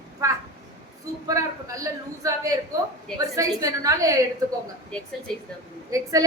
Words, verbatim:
சூப்பரா இருக்கும், நல்ல லூஸாவே இருக்கும். ஒரு சைஸ் வேணும்னாலும் எடுத்துக்கோங்க. எக்ஸல் சைஸ் தான். எக்ஸல்